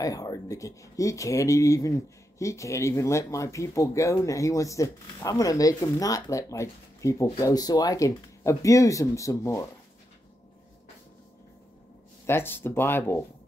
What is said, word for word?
I hardened the cage. He can't even, he can't even let my people go now. He wants to, I'm going to make him not let my people go so I can abuse him some more. That's the Bible